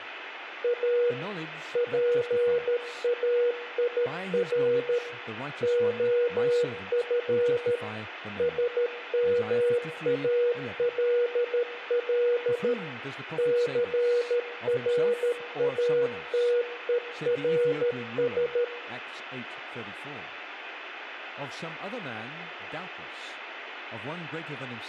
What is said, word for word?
The knowledge that justifies. By his knowledge, the righteous one, my servant, will justify the many. Isaiah fifty-three, eleven. Of whom does the prophet say this? Of himself or of someone else? Said the Ethiopian ruler, Acts eight, thirty-four. Of some other man, doubtless. Of one greater than himself.